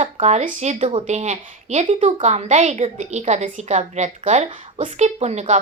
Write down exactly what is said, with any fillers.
सब कार्य सिद्ध होते हैं। यदि तू कामदा एकादशी का व्रत कर, उसके पुण्य का